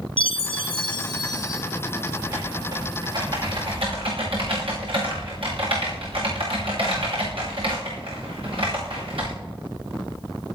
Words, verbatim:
(no speech)